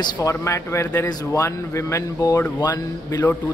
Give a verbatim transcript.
This format where there is one women board, one below two